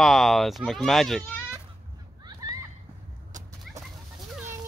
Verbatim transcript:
Wow, it's like magic.